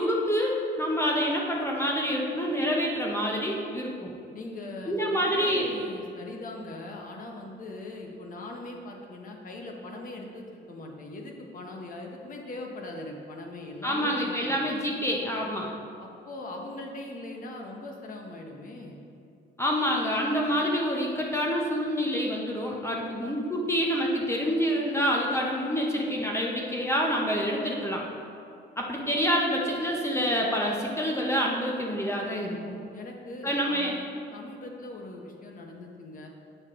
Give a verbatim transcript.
குடுத்து நம்ம அத என்ன பண்ற மாதிரி இருக்கும்னா, நிறைவேற்ற மாதிரி இருக்கும். நீங்க இந்த மாதிரி சொல்றது சரிதாங்க. ஆனா வந்து இப்போ நானுமே பார்த்தீங்கன்னா, கையில பணமே எடுத்து வச்சிருக்க மாட்டேன். எதுக்கு பணம்? யா எதுக்குமே தேவைப்படாது எனக்கு பணமே. எல்லாமே ஆமாங்க. இப்ப ஜிபே எல்லாமே தான். ஜிபே. ஆமா. அப்போ அவங்கள்ட்டயும் இல்லைன்னா ரொம்ப சிரமமாயிடுமே! ஆமாங்க. அந்த மாதிரி ஒரு இக்கட்டான சூழ்நிலை வந்துரும். அதுக்கு முன்கூட்டியே நமக்கு தெரிஞ்சிருந்தா, அதுக்கான முன்னெச்சரிக்கை நடவடிக்கையா நம்ம எடுத்திருக்கலாம். அப்படி தெரியாத பட்சத்தில சில பல சிக்கல்கள அனுபவிக்க வேண்டியதா தான் இருக்கும். எனக்கு இப்ப நம்ம சமீபத்தில ஒரு விஷயம் நடந்துச்சுங்க.